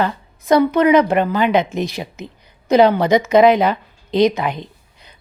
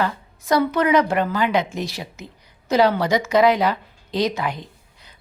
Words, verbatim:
संपूर्ण ब्रह्मांडातली शक्ती तुला मदत करायला येत आहे.